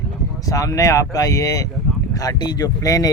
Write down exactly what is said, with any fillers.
सामने आपका ये घाटी जो प्लेन